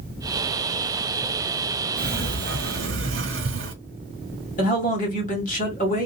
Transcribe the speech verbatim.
And how long have you been shut away?